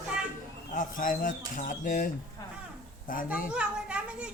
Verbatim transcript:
เอาไข่มาถาดหนึ่งตามนี้